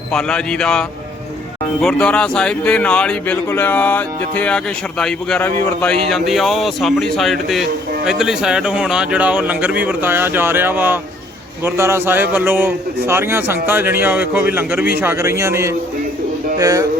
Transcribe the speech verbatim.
ਪਾਲਾ ਜੀ ਦਾ ਗੁਰਦੁਆਰਾ ਸਾਹਿਬ ਦੇ ਨਾਲ ਹੀ ਬਿਲਕੁਲ ਆ ਜਿੱਥੇ ਆ ਕੇ ਸ਼ਰਦਾਈ ਵਗੈਰਾ ਵੀ ਵਰਤਾਈ ਜਾਂਦੀ ਆ। ਉਹ ਸਾਹਮਣੀ ਸਾਈਡ ਤੇ ਇਧਰਲੀ ਸਾਈਡ ਹੋਣਾ ਜਿਹੜਾ ਉਹ ਲੰਗਰ ਵੀ ਵਰਤਾਇਆ ਜਾ ਰਿਹਾ ਵਾ ਗੁਰਦੁਆਰਾ ਸਾਹਿਬ ਵੱਲੋਂ। ਸਾਰੀਆਂ ਸੰਗਤਾਂ ਜਿਹੜੀਆਂ ਵੇਖੋ ਵੀ ਲੰਗਰ ਵੀ ਛਕ ਰਹੀਆਂ ਨੇ ਤੇ